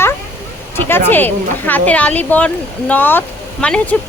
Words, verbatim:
ঠিক আছে, হাতের আলিবন নথ মানে হচ্ছে